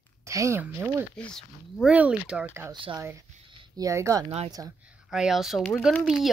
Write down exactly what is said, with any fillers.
Damn, it was it's really dark outside. Yeah, it got nighttime. Alright, y'all, so we're gonna be